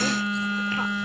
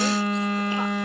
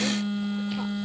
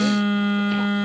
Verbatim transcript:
(no speech)